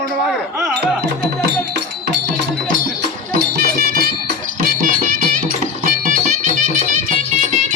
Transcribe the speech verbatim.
வாங்க